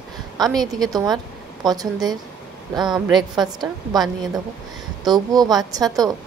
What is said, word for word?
আমি এদিকে তোমার পছন্দের ব্রেকফাস্টটা বানিয়ে দেবো। তবুও বাচ্চা তো